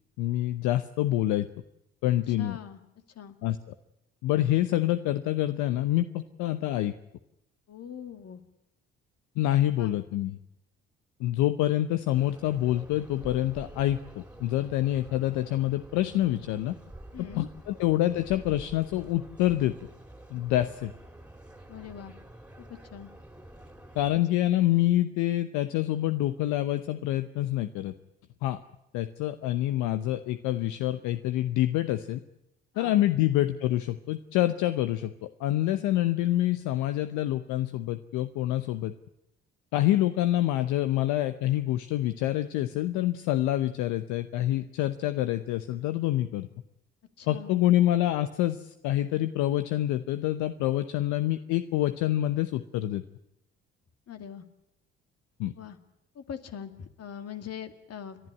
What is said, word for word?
मी जास्त बोलायचो अच्छा, कंटिन्यू अच्छा. असं. बट हे सगळं करता-करता आहे ना, मी फक्त आता ऐकतो. ओह! नाही हां. बोलत मी. जोपर्यंत समोरचा बोलतोय तोपर्यंत ऐकतो. जर त्याने एखादा त्याच्यामध्ये प्रश्न विचारला, तर हं. फक्त तेवढ्या त्याच्या प्रश्नाचं उत्तर देतो. That's it. अरे वाह! खूपच छान. कारण की आहे ना, मी ते त्याच्यासोबत डोकं लावायचा प्रयत्नच नाही करत. हां, त्याचं आणि माझं एका विषयावर काहीतरी डिबेट असेल, तर हां. आम्ही डिबेट करू शकतो, चर्चा करू शकतो. अनलेस एंड अंटिल मी समाजातल्या लोकांसोबत किंवा कोणासोबत काही लोकांना माझ्या मला काही गोष्ट विचारायची असेल, तर सल्ला विचारायचा आहे, काही चर्चा करायची असेल, तर तो मी करतो. अच्छा. फक्त कोणी मला असंच काहीतरी प्रवचन देतोय, तर त्या प्रवचनाला मी एक वचनमध्येच उत्तर देतो. अरे वाह! हं. वाह! खूपच छान. अ, म्हणजे अ